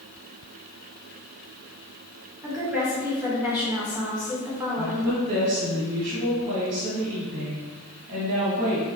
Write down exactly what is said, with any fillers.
A good recipe for the bechamel sauce is the following. I put this in the usual place in the evening, and now wait